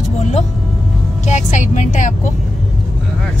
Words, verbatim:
बोल लो, क्या एक्साइटमेंट है आपको?